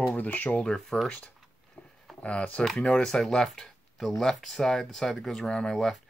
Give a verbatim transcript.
over the shoulder first. Uh, so if you notice, I left the left side, the side that goes around my left,